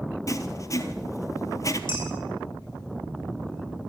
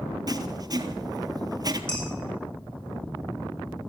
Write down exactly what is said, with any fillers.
(no speech)